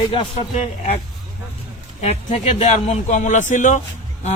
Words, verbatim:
এই গাছটাতে এক এক থেকে দেড় মন কমলা ছিল।